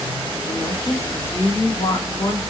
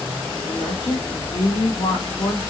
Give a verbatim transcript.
And I think we really want, want